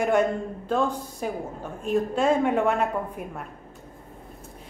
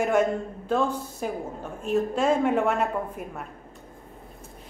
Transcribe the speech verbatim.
pero en dos segundos, y ustedes me lo van a confirmar.